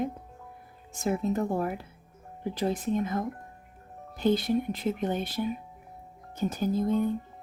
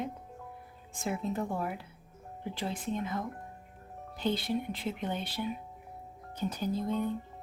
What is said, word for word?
serving the Lord, rejoicing in hope, patient in tribulation, continuing